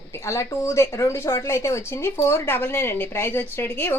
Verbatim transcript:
అలా టూ రెండు చోట్ల అయితే వచ్చింది. ఫోర్ డబల్ నైన్ అండి ప్రైస్ వచ్చేటికి.